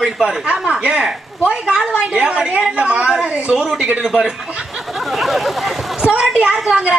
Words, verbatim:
பாரு ஏன் போய் கால் வாங்கிட்டு சோறு ஊட்டி கேட்டு பாரு சோறு ஊட்டி யாருக்கு வாங்குற